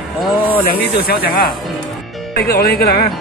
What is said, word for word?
哦，两粒就有小奖啊，一个我的一个人啊。